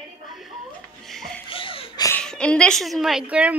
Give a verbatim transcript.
And this is my grandma.